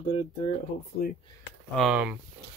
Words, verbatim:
bit of dirt, hopefully. Um,